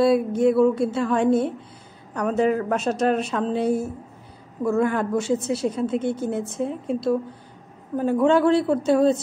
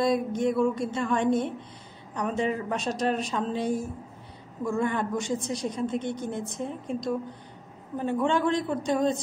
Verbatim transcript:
গিয়ে গরু কিনতে হয়নি, আমাদের বাসাটার সামনেই গরুর হাট বসেছে, সেখান থেকেই কিনেছে, কিন্তু মানে ঘোরাঘুরি করতে হয়েছে।